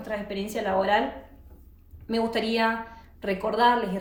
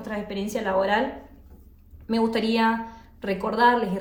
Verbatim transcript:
nuestra experiencia laboral, me gustaría recordarles y